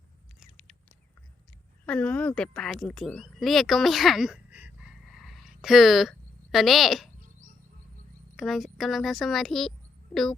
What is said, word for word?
มันมุ่งแต่ปลาจริงๆเรียกก็ไม่หันเธอเธอเน่กำลังกำลังทำสมาธิดู